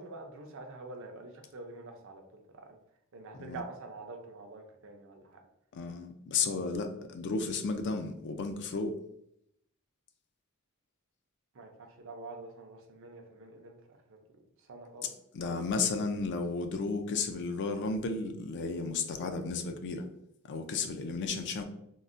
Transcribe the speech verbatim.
بقى دروس ساعتها هو اللي هيبقى ليه شخصيه وليه منافسه على بطوله العالم، لان هترجع مثلا عداوته مع بنك تاني ولا حاجه. اه بس هو لا، درو في سماك داون وبنك في رو. ما ينفعش يلعبوا بعض مثلا راس المانيا في المين ايفنت في اخر السنه خالص. ده مثلا لو درو كسب الرويال رامبل اللي هي مستبعده بنسبه كبيره، او كسب الاليمينيشن شامب